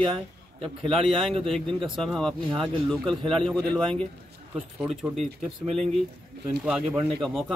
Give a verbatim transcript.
आए, जब खिलाड़ी आएंगे तो एक दिन का समय हम अपने यहाँ के लोकल खिलाड़ियों को दिलवाएंगे, कुछ थोड़ी छोटी टिप्स मिलेंगी तो इनको आगे बढ़ने का मौका